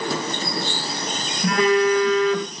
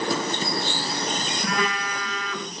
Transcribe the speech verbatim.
(no speech)